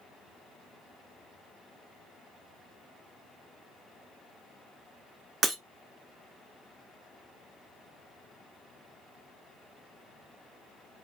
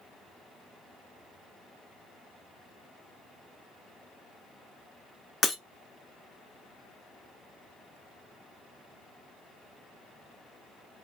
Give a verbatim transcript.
(no speech)